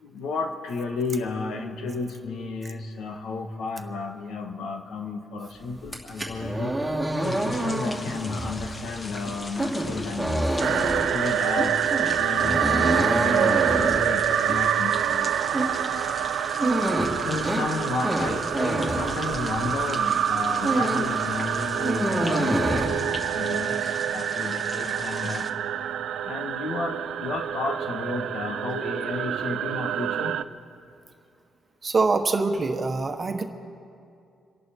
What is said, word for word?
What really uh, intrigues me is uh, how far uh, we have uh, come for a simple algorithm that can understand uh, multiple languages. Yet, uh, when we see something uh, great like internet, it becomes one. It often wonder uh, whether the journey is uh, meaningful or just passively random. And your your thoughts about uh, how A I is shaping our future? So absolutely, uh, I agree.